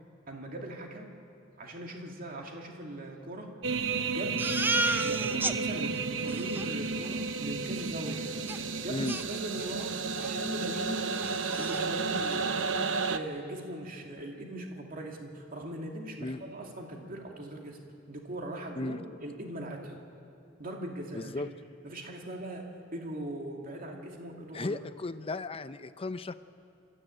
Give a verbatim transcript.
اما جاب الحكم عشان يشوف ازاي عشان يشوف الكوره جاب جسمه مش الايد مش مكبره جسمه رغم ان دي مش محتاجه اصلا تكبير او تصغير جسم، دي كوره راحت الايد منعتها ضربه جزاء بالظبط. مفيش حاجه اسمها بقى ايده بعيده عن جسمه. هي لا يعني الكوره مش